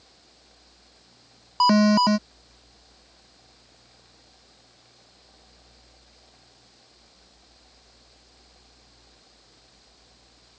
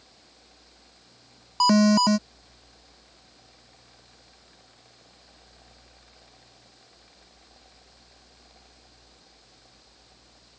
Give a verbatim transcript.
(no speech)